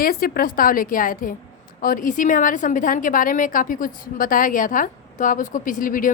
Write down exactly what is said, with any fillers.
देश से प्रस्ताव लेके आए थे और इसी में हमारे संविधान के बारे में काफ़ी कुछ बताया गया था, तो आप उसको पिछली वीडियो